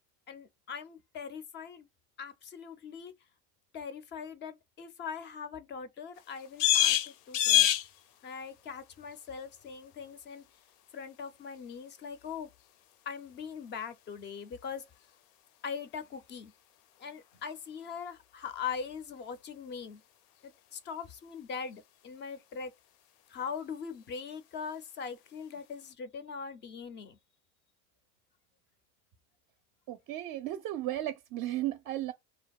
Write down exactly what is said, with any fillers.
And I'm terrified, absolutely terrified that if I have a daughter, I will pass it to her. I catch myself saying things in front of my niece like, oh, I'm being bad today because I ate a cookie. And I see her, her eyes watching me. It stops me dead in my track. How do we break a cycle that is written in our D N A? Okay, that's a well explained. I love.